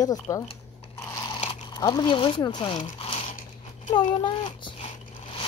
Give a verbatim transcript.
Kill us, bro. I'm gonna be original train. No, you're not.